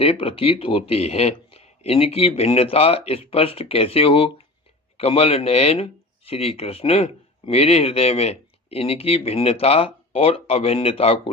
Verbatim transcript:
से प्रतीत होते हैं। इनकी भिन्नता स्पष्ट कैसे हो? कमल नयन श्री कृष्ण मेरे हृदय में इनकी भिन्नता और अभिन्नता को